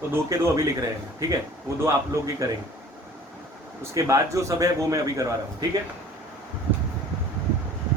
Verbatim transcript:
तो दो के दो अभी लिख रहे हैं, ठीक है, वो दो आप लोग ही करेंगे, उसके बाद जो सब है वो मैं अभी करवा रहा हूँ, ठीक है।